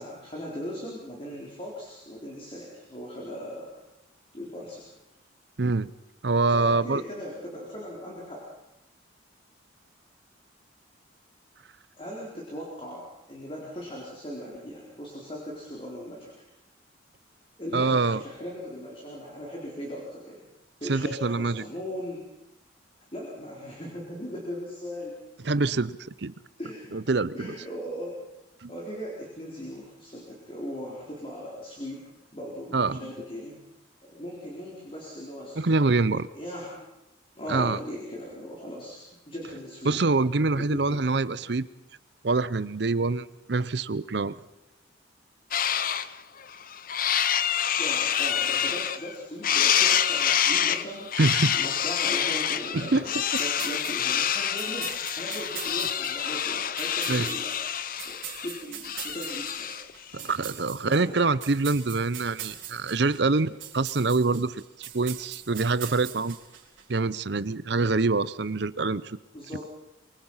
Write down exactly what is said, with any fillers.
خلى تدرسه ما بين الفوكس وما بين السلك، هو خلى البارسل. امم هو بر... كده فعلا عندك حق. هل تتوقع ان بقى نخش على سلسله لعبيه وسط ساتكس والاونلاين ماجيك؟ اه انا بحب الفريد اكتر. سيلتكس ولا ماجيك؟ لا لا ده السؤال. بتحب السيلتكس اكيد، قلت لي قبل كده. هو كده اتنين صفر سيلتك وهتطلع سويب برضه. اه ممكن ممكن بس اللي هو ممكن ياخدوا جيم برضه. اه كده خلاص. بص هو الجيم الوحيد اللي واضح ان هو يبقى سويب واضح من داي واحد ممفيس وكلاود. خلينا نتكلم عن كليفلاند بما ان يعني جاريت الين حسن قوي برضه في الثري بوينتس ودي حاجه فرقت معاهم جامد السنه دي. حاجه غريبه اصلا جاريت الين بيشوط